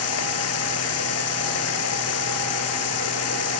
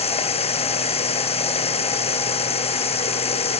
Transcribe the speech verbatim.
(no speech)